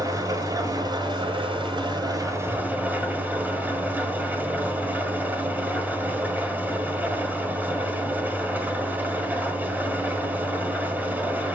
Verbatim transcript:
(no speech)